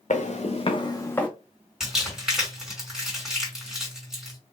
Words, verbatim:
(no speech)